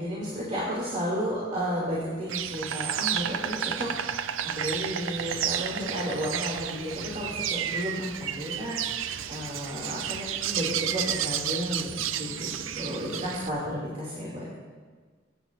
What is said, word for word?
Ini seperti aku tuh selalu, eee, budgeting sih kayak, "Oh ini aku cocok aku beli ini," kalau misalnya ada uangnya lagi biasanya kalau setiap bulan nih alhamdulillah, eee, apa namanya, budget aku terbayar gitu, itu kan salah prioritas ya, Mbak.